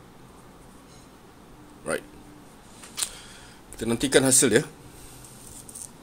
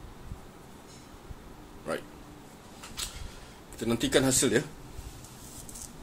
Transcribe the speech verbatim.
Right. Kita nantikan hasil ya.